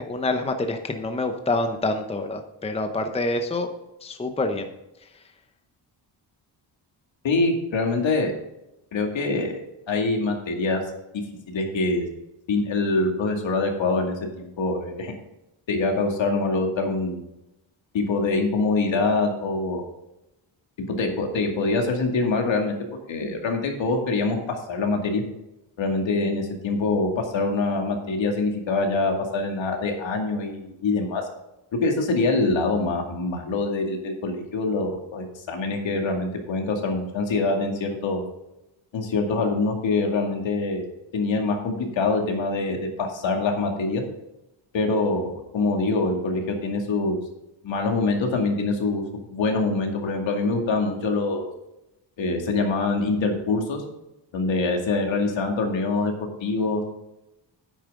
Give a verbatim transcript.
una de las materias que no me gustaban tanto, ¿verdad? Pero aparte de eso, súper bien. Sí, realmente creo que hay materias difíciles que sin el profesor adecuado en ese tipo eh, te iba a causar nomás luego algún tipo de incomodidad o tipo te, te podía hacer sentir mal realmente porque realmente todos queríamos pasar la materia. Realmente en ese tiempo pasar una materia significaba ya pasar en la- de año y, y demás. Creo que ese sería el lado más malo del, del colegio, los, los exámenes que realmente pueden causar mucha ansiedad en ciertos, en ciertos alumnos que realmente tenían más complicado el tema de, de pasar las materias. Pero como digo, el colegio tiene sus malos momentos, también tiene sus, sus buenos momentos. Por ejemplo, a mí me gustaban mucho los, eh, se llamaban intercursos, donde se realizaban torneos deportivos